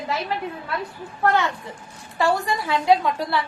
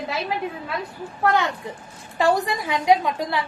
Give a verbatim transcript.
Diamond design மாதிரி சூப்பரா இருக்கு. தௌசண்ட் ஹண்ட்ரட் மட்டும் தான்.